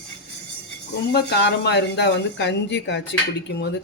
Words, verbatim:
ரொம்ப காரமாக இருந்தால் வந்து கஞ்சி காய்ச்சி குடிக்கும் போது